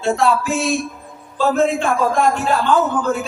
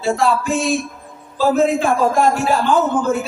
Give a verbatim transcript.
tetapi pemerintah kota tidak mau memberikan